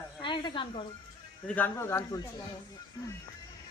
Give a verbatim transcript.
একটা গান করো, যদি গান করো, গান চলছে।